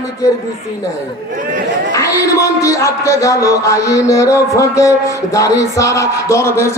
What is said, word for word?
আইন মন্ত্রী আটকে গেল আইনের ফাঁকে, দাড়ি সারা দরবেশ